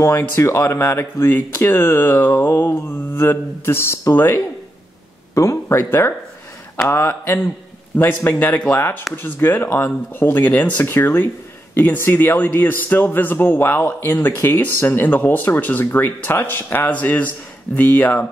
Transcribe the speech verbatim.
Going to automatically kill the display. Boom, right there. Uh, and nice magnetic latch, which is good on holding it in securely. You can see the L E D is still visible while in the case and in the holster, which is a great touch, as is the uh,